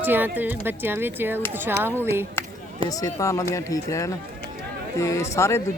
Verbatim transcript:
ਬੱਚਿਆਂ ਤੇ ਬੱਚਿਆਂ ਵਿੱਚ ਉਤਸ਼ਾਹ ਹੋਵੇ ਤੇ ਸਿਹਤਾਂ ਉਹਨਾਂ ਦੀਆਂ ਠੀਕ ਰਹਿਣ ਤੇ ਸਾਰੇ